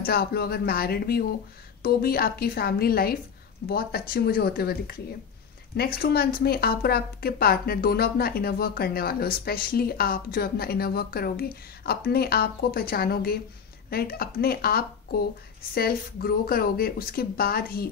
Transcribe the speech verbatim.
अच्छा, आप लोग अगर मैरिड भी हो तो भी आपकी फैमिली लाइफ बहुत अच्छी मुझे होते हुए दिख रही है। नेक्स्ट टू मंथ्स में आप और आपके पार्टनर दोनों अपना इनर वर्क करने वाले हो। स्पेशली आप जो अपना इनर वर्क करोगे, अपने आप को पहचानोगे, राइट, अपने आप को सेल्फ ग्रो करोगे, उसके बाद ही